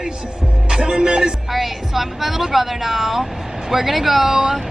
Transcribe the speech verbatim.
Alright, so I'm with my little brother now. We're gonna go